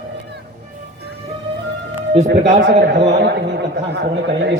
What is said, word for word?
इस प्रकार से अगर भगवान की हम कथा श्रवण करेंगे,